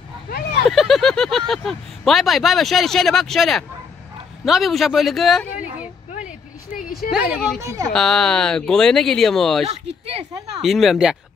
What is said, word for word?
Bay bay bay bay şöyle şöyle bak şöyle. Ne yapıyor bu uşak böyle gı? Böyle böyle işine işine böyle geliyor çünkü. Ha, kolayına geliyormuş. Bak gitti sen ne? Bilmiyorum de.